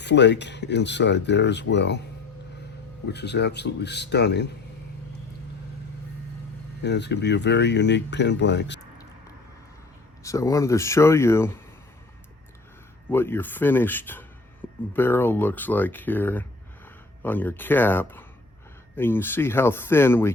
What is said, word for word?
flake inside there as well, which is absolutely stunning. And it's going to be a very unique pin blank. So I wanted to show you what your finished barrel looks like here on your cap. And you can see how thin we